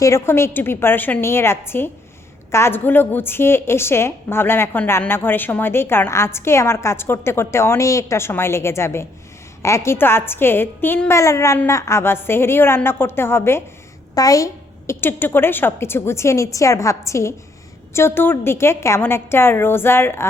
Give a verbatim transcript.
সেরকমই একটু প্রিপারেশন নিয়ে রাখছি। কাজগুলো গুছিয়ে এসে ভাবলাম এখন রান্নাঘরে সময় দিই, কারণ আজকে আমার কাজ করতে করতে অনেকটা সময় লেগে যাবে। একই তো আজকে তিন বেলার রান্না, আবার সেহরিও রান্না করতে হবে, তাই একটু একটু করে সব কিছু গুছিয়ে নিচ্ছি। আর ভাবছি চতুর্দিকে কেমন একটা রোজার